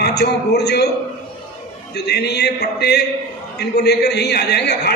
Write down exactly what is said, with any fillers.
पांचों गुर्ज जो देनी है पट्टे इनको लेकर यहीं आ जाएंगे।